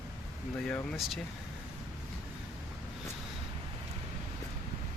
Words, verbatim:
в наявності.